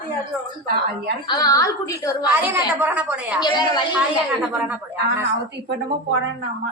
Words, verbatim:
ஆள் கூட்டிட்டு வருவாங்க. இப்ப நம்ம போறேன்னா